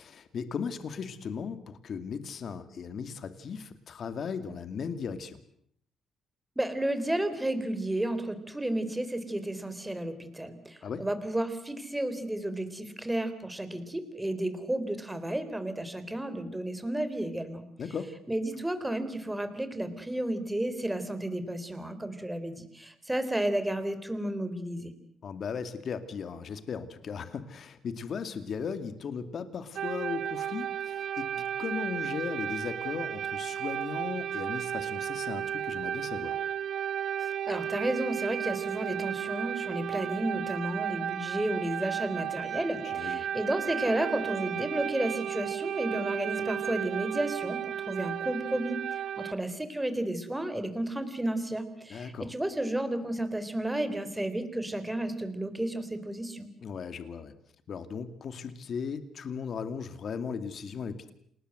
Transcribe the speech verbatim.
Mais comment est-ce qu'on fait justement pour que médecins et administratifs travaillent dans la même direction? Ben, le dialogue régulier entre tous les métiers, c'est ce qui est essentiel à l'hôpital. Ah ouais? On va pouvoir fixer aussi des objectifs clairs pour chaque équipe et des groupes de travail permettent à chacun de donner son avis également. D'accord. Mais dis-toi quand même qu'il faut rappeler que la priorité, c'est la santé des patients, hein, comme je te l'avais dit. Ça, ça aide à garder tout le monde mobilisé. Ah bah ouais, c'est clair, pire, hein, j'espère en tout cas. Mais tu vois, ce dialogue, il tourne pas parfois au conflit? Et puis comment on gère les désaccords entre soignants et administration? Ça, c'est un truc que j'aimerais bien savoir. Alors, tu as raison, c'est vrai qu'il y a souvent des tensions sur les plannings, notamment les budgets ou les achats de matériel. J'imagine. Et dans ces cas-là, quand on veut débloquer la situation, eh bien, on organise parfois des médiations pour trouver un compromis entre la sécurité des soins et les contraintes financières. Et tu D'accord. vois, ce genre de concertation-là, eh bien, ça évite que chacun reste bloqué sur ses positions. Ouais, je vois, ouais. Bon, alors donc, consulter, tout le monde rallonge vraiment les décisions à l'hôpital.